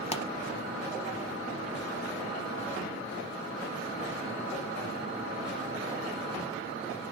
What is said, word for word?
(no speech)